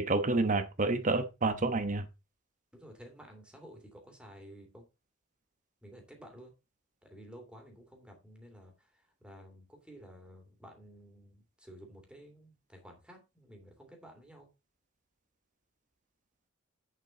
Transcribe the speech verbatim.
cậu cứ liên lạc với tớ qua chỗ này nha. Đúng rồi, thế mạng xã hội thì cậu có xài không? Mình có thể kết bạn luôn. Tại vì lâu quá mình cũng không gặp nên là là có khi là bạn sử dụng một cái tài khoản khác mình lại không kết bạn với nhau.